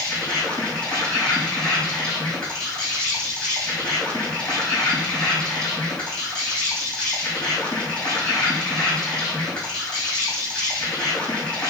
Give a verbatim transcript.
(no speech)